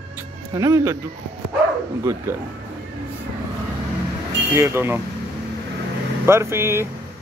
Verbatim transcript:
है ना मेरे लड्डू, गुड गर्ल। ये दोनों बर्फी।